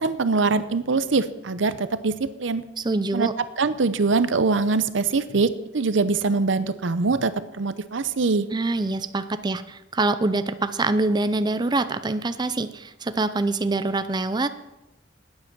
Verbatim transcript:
dan pengeluaran impulsif agar tetap disiplin. Setuju. Menetapkan tujuan keuangan spesifik itu juga bisa membantu kamu tetap termotivasi. Nah, iya sepakat ya. Kalau udah terpaksa ambil dana darurat atau investasi, setelah kondisi darurat lewat,